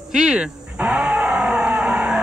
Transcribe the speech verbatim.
Here.